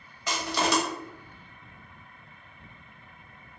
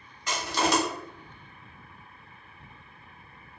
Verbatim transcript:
(no speech)